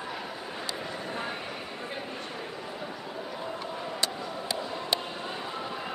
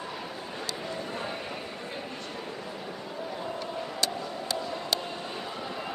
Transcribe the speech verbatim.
(no speech)